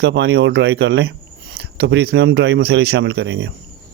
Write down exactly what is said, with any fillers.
का पानी और ड्राई कर लें, तो फिर इसमें हम ड्राई मसाले शामिल करेंगे।